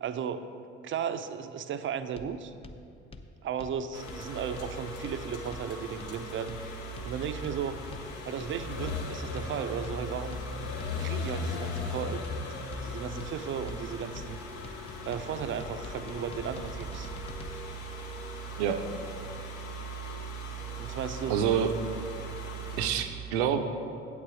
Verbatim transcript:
Also klar ist ist ist der Verein sehr gut, aber so ist es sind halt auch schon viele, viele Vorteile, die denen gegeben werden. Und dann denke ich mir so: „Halt aus welchen Gründen ist das der Fall?“ Oder so halt, warum kriegen die auch diese ganzen Vor diese ganzen Pfiffe und diese ganzen, äh, Vorteile einfach gegenüber den anderen Teams? Ja. Was meinst du? Also, ich glaube